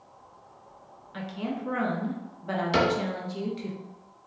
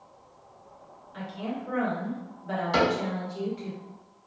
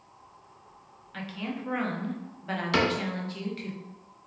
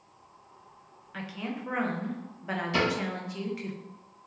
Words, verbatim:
I can't run, but I will challenge you to